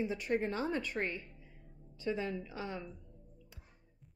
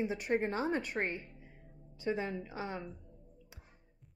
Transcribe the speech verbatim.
the trigonometry to then um,